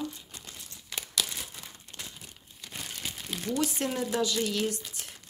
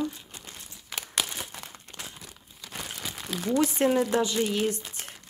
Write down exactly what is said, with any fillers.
Бусины даже есть.